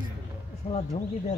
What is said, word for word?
ধমকি দেয়।